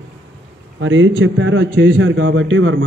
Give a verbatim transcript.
వారు ఏది చెప్పారో అది చేశారు కాబట్టి వారు